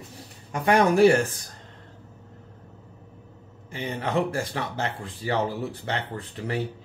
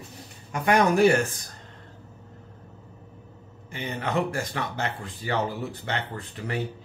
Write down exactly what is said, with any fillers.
I found this, and I hope that's not backwards to y'all. It looks backwards to me.